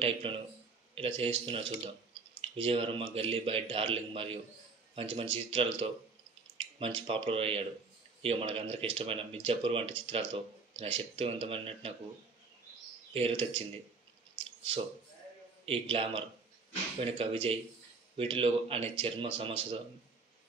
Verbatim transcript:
టైప్లను ఇలా చేస్తున్నారు చూద్దాం. విజయవర్మ గల్లీ బాయ్, డార్లింగ్ మరియు మంచి మంచి చిత్రాలతో మంచి పాపులర్ అయ్యాడు. ఇక మనకు అందరికీ ఇష్టమైన మిర్జాపూర్ వంటి చిత్రాలతో తన శక్తివంతమైన నటనకు పేరు తెచ్చింది. సో ఈ గ్లామర్ వెనుక విజయ్ వీటిలో అనే చర్మ సమస్యతో